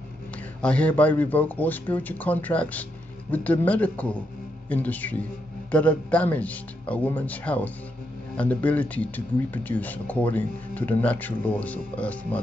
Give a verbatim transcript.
I hereby revoke all spiritual contracts with the medical industry that have damaged a woman's health and ability to reproduce according to the natural laws of Earth Mother.